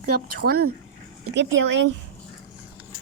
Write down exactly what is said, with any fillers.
เกือบชนอีกนิดเดียวเอง